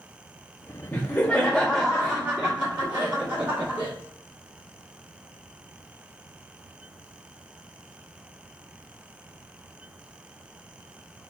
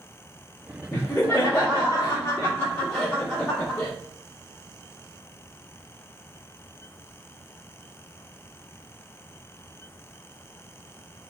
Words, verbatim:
(no speech)